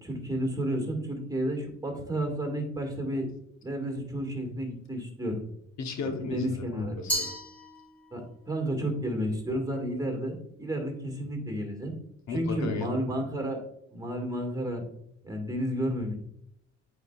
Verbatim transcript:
Türkiye'de soruyorsun. Türkiye'de şu batı taraflarına ilk başta bir neredeyse çoğu şehre gitmek istiyorum. Hiç geldim mi deniz kenarı mesela? Kanka çok gelmek istiyorum. Zaten ileride ileride kesinlikle geleceğim. Çünkü Mutlaka malum Ankara malum Ankara yani deniz görmemiş.